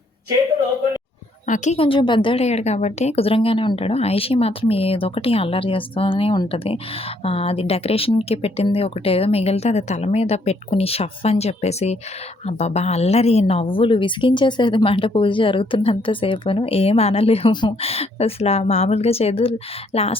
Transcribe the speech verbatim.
అక్కి కొంచెం పెద్దోడయ్యాడు కాబట్టి కుదురంగానే ఉంటాడు. ఐషి మాత్రం ఏదొకటి అల్లరి చేస్తూనే ఉంటుంది. అది డెకరేషన్కి పెట్టింది ఒకటేదో మిగిలితే అది తల మీద పెట్టుకుని షఫ్ అని చెప్పేసి అబ్బాబా అల్లరి నవ్వులు విసిగించేసేది మాట పూజ జరుగుతున్నంతసేపును ఏం అనలేము. అసలు మామూలుగా చేదు. లాస్ట్